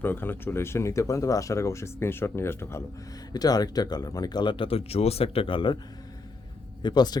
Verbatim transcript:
ওখানে চলে এসে নিতে পারেন, তবে আসার আগে অবশ্যই স্ক্রিনশট নিয়ে আসতে ভালো। এটা আরেকটা কালার, মানে কালারটা তো জোস একটা কালার। এই পাঁচটা